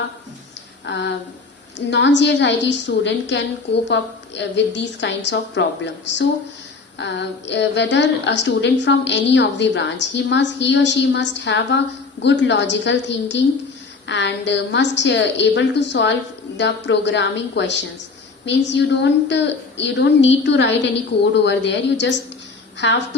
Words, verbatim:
uh, non-C S I T student can cope up uh, with these kinds of problems. So uh, uh, whether a student from any of the branch, he must he or she must have a good logical thinking and uh, must uh, able to solve the programming questions. Means you don't uh, you don't need to write any code over there, you just have to